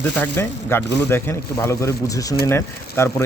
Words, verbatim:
থাকবে গার্ডগুলো দেখেন, একটু ভালো করে বুঝে শুনে নেন, তারপরে